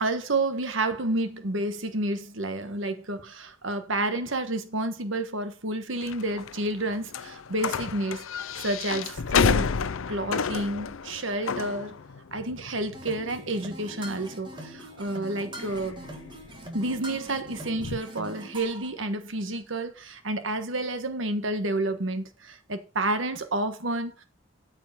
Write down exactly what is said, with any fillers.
Also we have to meet basic needs like, like uh, uh, parents are responsible for fulfilling their children's basic needs such as food, clothing, shelter, I think healthcare and education also. uh, like uh, these needs are essential for a healthy and a physical and as well as a mental development. Like parents often